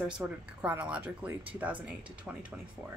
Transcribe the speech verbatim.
They're sorted chronologically, two thousand eight to twenty twenty-four.